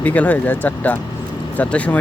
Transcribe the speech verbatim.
বিকেল হয়ে যায় চারটা চারটার সময়